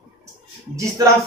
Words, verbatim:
जिस तरह